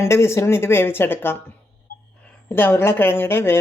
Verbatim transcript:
രണ്ട് വിസിലിന് ഇത് വേവിച്ചെടുക്കാം. ഇത് ഉരുളക്കിഴങ്ങിയുടെ വേ